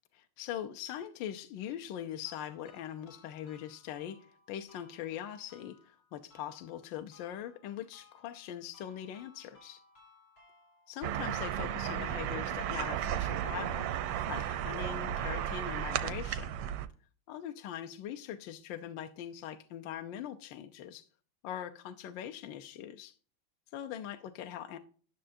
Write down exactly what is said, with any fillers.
So, scientists usually decide what animals' behavior to study based on curiosity, what's possible to observe, and which questions still need answers. Sometimes they focus on behaviors that matter for survival, like hunting, parenting, or migration. Other times, research is driven by things like environmental changes or conservation issues. So, they might look at how an-